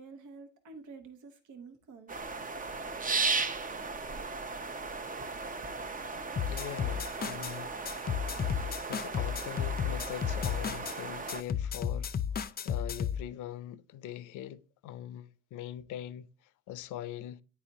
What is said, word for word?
health and reduces chemicals. Organic methods are healthier for uh, everyone. They help um, maintain a soil